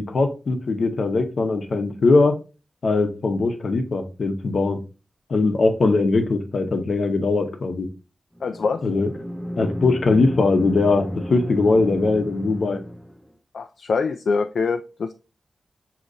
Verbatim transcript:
die Kosten für G T A sechs waren anscheinend höher als vom Burj Khalifa, den zu bauen. Also auch von der Entwicklungszeit hat es länger gedauert quasi. Als was? Also als Burj Khalifa, also der, das höchste Gebäude der Welt in Dubai. Ach scheiße, okay. Das